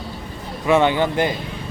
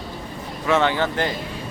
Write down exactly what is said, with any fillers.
불안하긴 한데